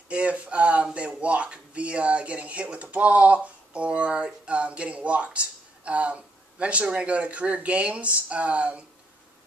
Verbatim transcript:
if um, they walk via getting hit with the ball or um, getting walked. Um, eventually we're going to go to career games. Um,